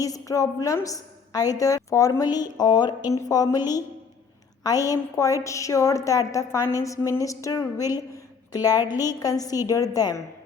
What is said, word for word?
these problems either formally or informally. I am quite sure that the finance minister will gladly consider them.